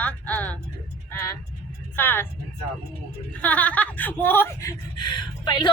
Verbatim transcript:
เอออ่ะค่ะโอ้ยไป